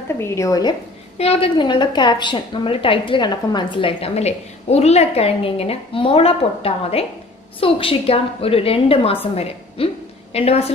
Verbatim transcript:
വീഡിയോയിൽ നിങ്ങൾക്ക് നിങ്ങളുടെ ക്യാപ്ഷൻ നമ്മൾ ടൈറ്റിൽ കണ്ടപ്പോൾ മനസ്സിലായിട്ടാം അല്ലേ? ഉരുളക്കിഴങ്ങ് ഇങ്ങനെ മുള പൊട്ടാതെ സൂക്ഷിക്കാം ഒരു രണ്ട് മാസം വരെ. രണ്ട് മാസം